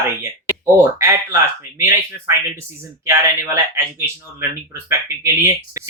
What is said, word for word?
रही है। और एट लास्ट में मेरा इसमें फाइनल डिसीजन क्या रहने वाला है एजुकेशन और लर्निंग पर्सपेक्टिव के लिए,